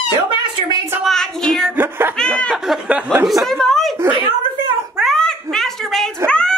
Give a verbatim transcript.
Phil masturbates a lot in here. What'd you say, Molly? I own a Phil. Masturbates.